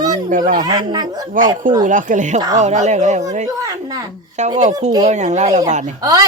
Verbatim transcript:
แบบว่าห้องเว้าคู่แล้วก็แล้วเว้าได้แล้วก็แล้วเลยเช้าเว้าคู่แล้วอย่างไรละบาทนี่